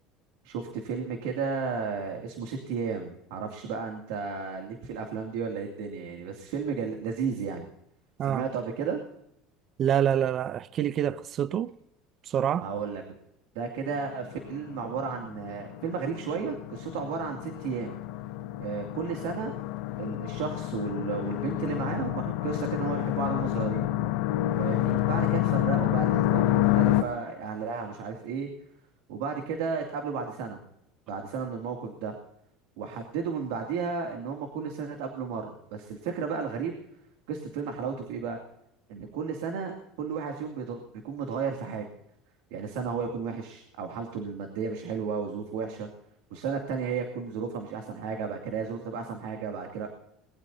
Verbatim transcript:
شفت فيلم كده اسمه ست ايام، معرفش بقى انت ليك في الافلام دي ولا ايه الدنيا يعني، بس فيلم جل- لذيذ يعني. اه. سمعته قبل كده. لا لا لا لا، احكي لي كده قصته بسرعة. هقول لك. ده كده فيلم عبارة عن فيلم غريب شوية، قصته عبارة عن ست ايام. آه، كل سنة الشخص وال- والبنت اللي معاه هما قصة كده ان هو بيحبوا بعض وهم صغيرين. فاهمني؟ بعد كده اتفرقوا بقى لأسباب مختلفة، أهلها مش عارف إيه. وبعد كده اتقابلوا بعد سنة، بعد سنة من الموقف ده. وحددوا من بعديها إن هما كل سنة يتقابلوا مرة. بس الفكرة بقى الغريب، قصة الفيلم حلاوته في إيه بقى؟ إن كل سنة كل واحد فيهم بيض- بيكون متغير في حاجة. يعني سنة هو يكون وحش أو حالته المادية مش حلوة وظروفه وحشة، والسنة التانية هي تكون ظروفها مش أحسن حاجة، بعد كده هي ظروفها تبقى أحسن حاجة بعد كده.